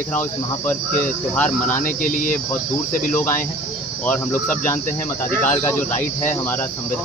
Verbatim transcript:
देख रहा हूँ इस महापर्व के त्यौहार मनाने के लिए बहुत दूर से भी लोग आए हैं और हम लोग सब जानते हैं मताधिकार का जो राइट है हमारा संविधान